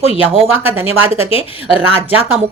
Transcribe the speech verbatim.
को यहोवा का धन्यवाद करके राजा का